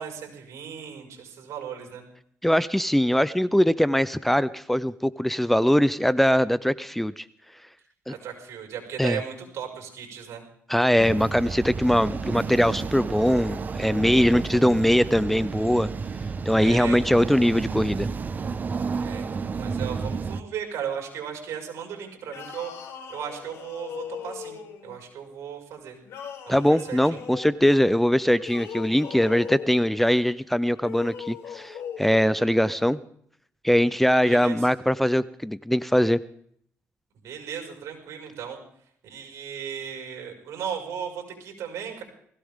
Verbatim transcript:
cento e vinte, esses valores, né? Eu acho que sim. Eu acho que a única corrida que é mais caro, que foge um pouco desses valores, é a da, da Track Field. Da Track Field, é porque daí é, é muito top os kits, né? Ah, é. Uma camiseta de, uma, de um material super bom, é meia, não te dão meia também, boa. Então aí realmente é outro nível de corrida. É, mas eu, vamos ver, cara. Eu acho que, eu acho que essa manda o link pra mim, que eu, eu acho que eu vou, vou topar sim. Eu acho que eu vou fazer. Tá bom, não, com certeza. Eu vou ver certinho aqui o link, na verdade até tenho ele já, já de caminho acabando aqui é, nossa ligação. E aí a gente já, já marca pra fazer o que tem que fazer. Beleza, tranquilo então. E, Brunão, eu vou, vou ter que ir também, cara.